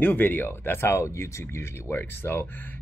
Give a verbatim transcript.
new video. That's how YouTube usually works. So